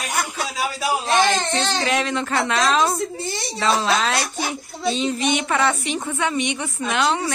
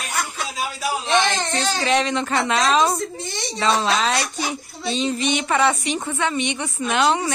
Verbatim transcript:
no canal e dá um like. Se inscreve no canal, dá um like e envie para cinco amigos, não, né?